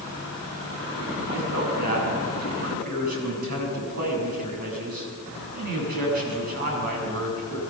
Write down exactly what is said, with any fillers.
Who intended to play Mister Hedges, any objections which I might urge were